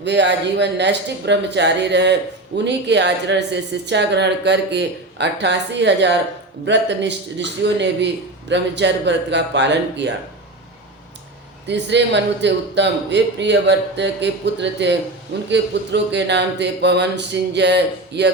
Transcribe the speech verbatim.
वे आजीवन नैष्ठिक ब्रह्मचारी रहे। उन्हीं के आचरण से शिक्षा ग्रहण करके अट्ठासी हजार व्रत ऋषियों ने भी ब्रह्मचर्य व्रत का पालन किया। तीसरे मनु थे उत्तम। वे प्रियव्रत के पुत्र थे। उनके पुत्रों के नाम थे पवन, सिंजय,